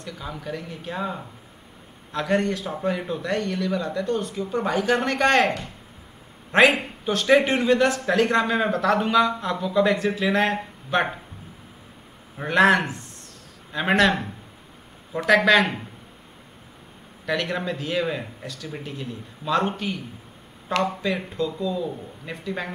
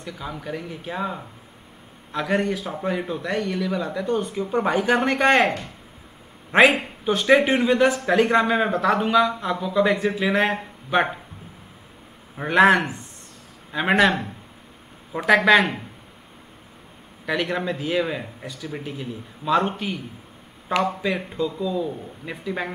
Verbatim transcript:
के काम करेंगे क्या? अगर ये स्टॉप लॉस हिट होता है, ये लेवल आता है, तो उसके ऊपर बाई करने का है, राइट? तो stay tune with us. Telegram में मैं बता दूंगा आपको कब एग्जिट लेना है। But Reliance, M and M, Kotak bank Telegram में दिए हुए हैं एसटीबीटी के लिए। मारुति टॉप पे ठोको, निफ्टी बैंक